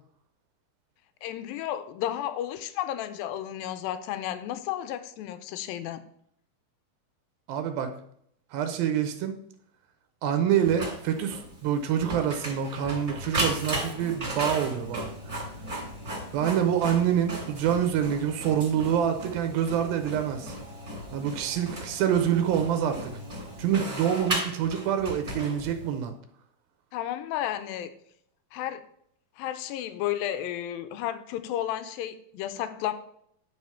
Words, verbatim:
Embriyo daha oluşmadan önce alınıyor zaten, yani nasıl alacaksın yoksa şeyden? Abi bak, her şeyi geçtim. Anne ile fetüs, bu çocuk arasında, o karnındaki çocuk arasında artık bir bağ oluyor, bağ. Ve anne, bu annenin kucağın üzerindeki bu sorumluluğu artık yani göz ardı edilemez. Yani bu kişilik, kişisel özgürlük olmaz artık. Çünkü doğmamış bir çocuk var ve o etkilenecek bundan. Tamam da yani her her şeyi böyle, e, her kötü olan şey yasaklan.